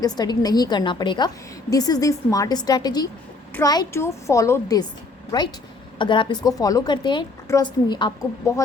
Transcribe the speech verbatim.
Study नहीं करना पड़ेगा. This is the smart strategy. Try to follow this, right. अगर आप इसको फॉलो करते हैं, ट्रस्ट मी, आपको बहुत